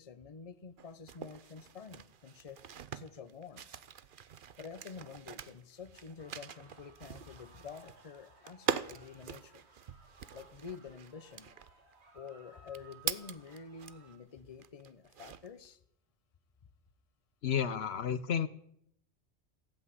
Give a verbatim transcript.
and making process more transparent can shift social norms. But I often wonder, can such intervention fully counter the darker aspect of human nature, like greed and ambition? Or are they merely mitigating factors? Yeah, I think